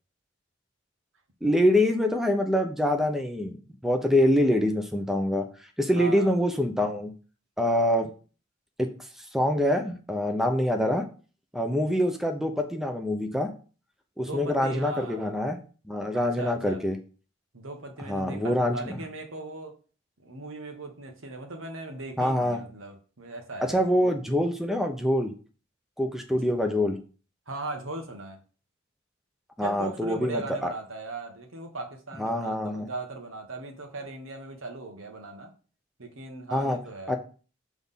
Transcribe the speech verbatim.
Ladies में तो भाई मतलब ज्यादा नहीं, बहुत रेयरली लेडीज में सुनता हूँ। जैसे लेडीज में हाँ। वो सुनता हूँ, अ, एक सॉन्ग है, अ, नाम नहीं याद आ रहा, मूवी है उसका दो पति नाम है मूवी का, दो उसमें एक पति, रांझना करके हाँ। गाना है। हाँ, अच्छा रांझना अच्छा। करके। दो पति मैंने हाँ देखा वो तो था, रांझना। लेकिन मेरे को वो मूवी मेरे को उतनी अच्छी लगी, मतलब मैंने देखी हाँ ही नहीं, हाँ। मतलब मैं- ऐसा है। अच्छा वो झोल सुने हो आप, झोल, कोक स्टूडियो का झोल। हाँ हाँ, झोल सुना है। यार हाँ कोक तो वो स्टूडियो भी बढ़िया मतलब गाने अ- बनाता है यार, लेकिन वो पाकिस्तान हाँ में हाँ मतलब हाँ ज्यादातर बनाता है, अभी तो खैर इंडिया में भी चालू हो गया है बनाना, लेकिन हाँ हाँ ये तो हाँ। है।